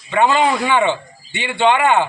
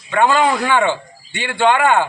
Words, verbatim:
భ్రమలో ఉంటున్నారు. దీని ద్వారా